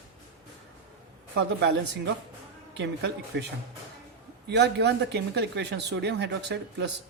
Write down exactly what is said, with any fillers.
for the balancing of chemical equation. You are given the chemical equation sodium hydroxide plus